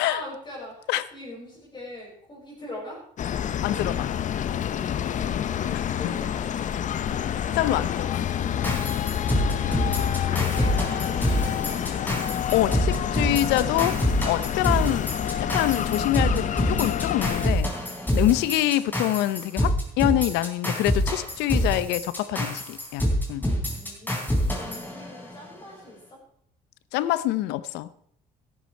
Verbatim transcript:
아 웃겨라. 이 음식에 고기 들어가? 안 들어가. 짬은 안 들어가. 어, 채식주의자도 어, 특별한 약간 조심해야 될 게 조금, 조금 있는데 네, 음식이 보통은 되게 확연히 나누는데 그래도 채식주의자에게 적합한 음식이야. 음. 짠맛이 있어? 짠맛은 없어.